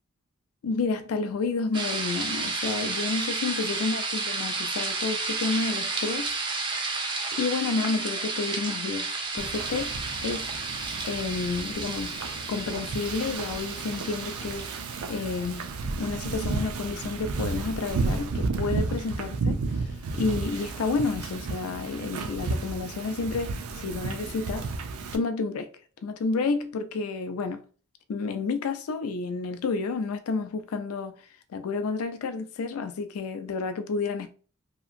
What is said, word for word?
Mira, hasta los oídos me dolían. O sea, yo en ese tiempo yo tenía que problematizar todo este tema del estrés y bueno, nada, me tuve que pedir unos días. Por suerte es, eh, digamos, comprensible, ya hoy se entiende que es eh, una situación, una condición que podemos atravesar, que puede presentarse y, y está bueno eso. O sea, el- el- la recomendación es siempre, si lo necesitas, tómate un break. Tómate un break porque, bueno, en mi caso y en el tuyo, no estamos buscando la cura contra el cáncer, así que de verdad que pudieran